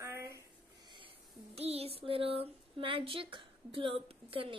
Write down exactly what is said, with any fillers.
are these little magic globe grenades.